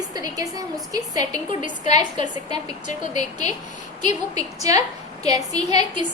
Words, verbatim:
इस तरीके से हम उसकी सेटिंग को डिस्क्राइब कर सकते हैं पिक्चर को देख के कि वो पिक्चर कैसी है, किस